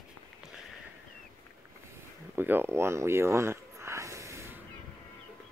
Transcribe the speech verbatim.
We got one wheel on it.